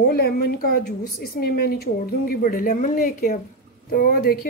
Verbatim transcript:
वो लेमन का जूस इसमें मैं निचोड़ दूंगी, बड़े लेमन लेके। अब तो देखिए